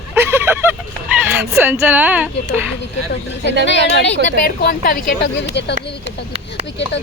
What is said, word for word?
Sanjana wicket ಹೋಗ್ಲಿ wicket ಹೋಗ್ಲಿ ಸಂಜನಾ ಎರಡೋಡೆ ಇದ್ನ ಬೇಡ್ಕೊ ಅಂತ ವಿಕೆಟ್ ಹೋಗ್ಲಿ ವಿಕೆಟ್ ಹೋಗ್ಲಿ ವಿಕೆಟ್ ಹೋಗ್ಲಿ ವಿಕೆಟ್